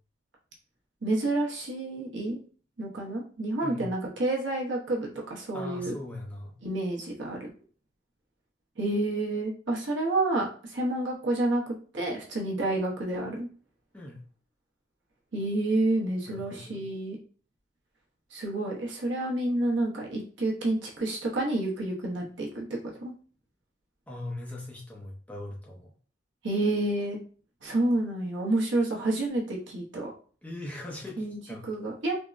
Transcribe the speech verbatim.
珍しいのかな。日本ってなんか経済学部とかそうああ、いうそうやな。イメージがある。へえ。あ、それは専門学校じゃなくて普通に大学である。うん。ええ、珍しい。すごい。え、それはみんななんか一級建築士とかにゆくゆくなっていくってこと？ああ、目指す人もいっぱいおると思へえ、そうなんや。面白そう。初めて聞いた。う。ええ初めて聞建いたん？築が。いや、